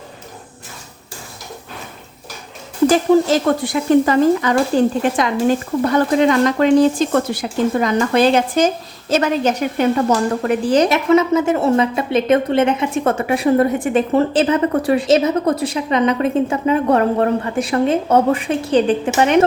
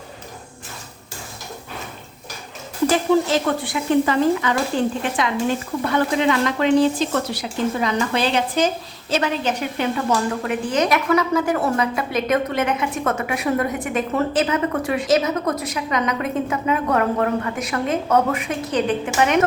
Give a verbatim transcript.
দেখুন এই কচু শাক কিন্তু আমি আরও তিন থেকে চার মিনিট খুব ভালো করে রান্না করে নিয়েছি। কচু শাক কিন্তু রান্না হয়ে গেছে। এবারে গ্যাসের ফ্লেমটা বন্ধ করে দিয়ে এখন আপনাদের অন্য একটা প্লেটেও তুলে দেখাচ্ছি কতটা সুন্দর হয়েছে। দেখুন এভাবে কচু এভাবে কচু শাক রান্না করে কিন্তু আপনারা গরম গরম ভাতের সঙ্গে অবশ্যই খেয়ে দেখতে পারেন।